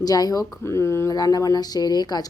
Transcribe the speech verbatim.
যাই হোক রান্নাবান্না সেরে কাজ